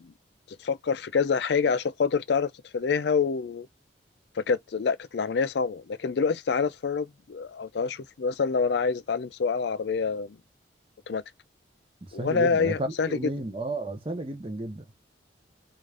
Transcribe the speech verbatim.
تفكر في كذا حاجة عشان خاطر تعرف تتفاداها و... فكانت لا كانت العملية صعبة. لكن دلوقتي تعالى اتفرج أو تعالى شوف مثلا لو أنا عايز أتعلم سواقة العربية أوتوماتيك، سهل ولا جدا، أي سهل جدا، سهل جدا. اه سهلة جدا جدا.